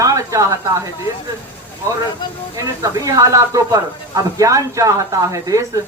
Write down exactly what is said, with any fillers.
चाहता है देश और इन सभी हालातों पर अब ज्ञान चाहता है देश।